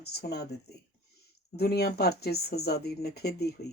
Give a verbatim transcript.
ਸੁਣਾ ਦਿੱਤੀ। ਦੁਨੀਆ ਭਰ 'ਚ ਸਜ਼ਾ ਦੀ ਨਖੇਦੀ ਹੋਈ।